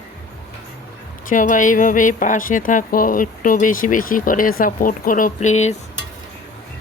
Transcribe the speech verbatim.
সবাই এইভাবেই পাশে থাকো, একটু বেশি বেশি করে সাপোর্ট করো প্লিজ।